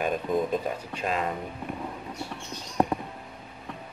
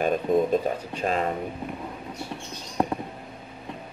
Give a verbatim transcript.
medical, but that's a charm.